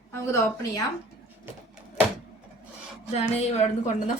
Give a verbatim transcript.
നമുക്കിത് ഓപ്പൺ ചെയ്യാം. ഇതാണ് ഇവിടെ നിന്ന് കൊണ്ടുവന്ന